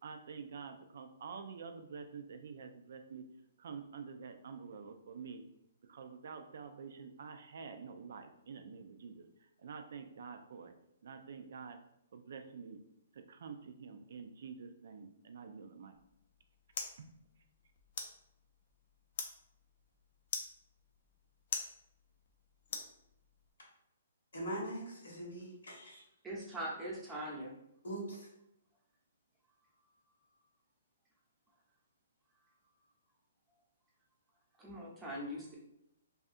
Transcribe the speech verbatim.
I thank God because all the other blessings that he has blessed me comes under that umbrella for me. Because without salvation, I had no life in the name of Jesus. And I thank God for it. And I thank God for blessing me to come to him in Jesus' name. And I yield the mic. Am I next? Is it me? It's, ta- it's Tanya. Oops. Come on, Tanya. You st-